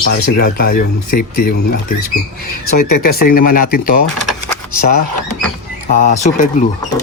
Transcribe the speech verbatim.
para sigurado tayong safety yung ating screw. So, itetesting naman natin to sa uh, super glue.